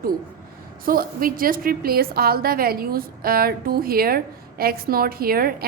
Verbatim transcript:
two. So we just replace all the values uh, to here, x naught here